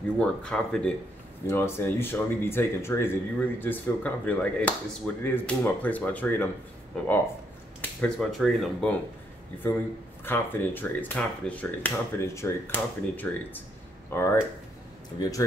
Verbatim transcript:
you weren't confident. You know what I'm saying? You should only be taking trades if you really just feel confident. Like, hey, this is what it is. Boom, I place my trade. I'm, I'm off. Place my trade and I'm boom. You feel me? Confident trades, confidence trades, confidence trade, confident trades. All right. If you're trading